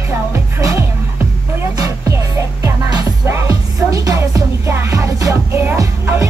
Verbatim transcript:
Chloe Cream 보여줄게 새까만 swag 손이 가요 손이가 하루 종일